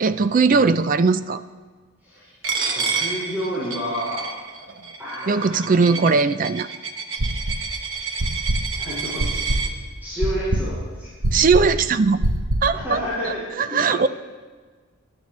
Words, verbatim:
え、得意料理とかありますか？得意料理は、よく作るこれみたいな。あの、塩焼きそばです。塩焼きさんも。